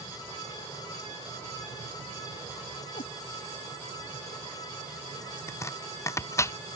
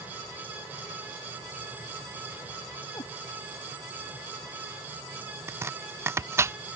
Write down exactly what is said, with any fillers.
(no speech)